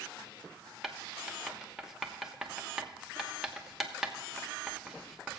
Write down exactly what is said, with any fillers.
(no speech)